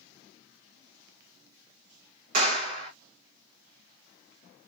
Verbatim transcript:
(no speech)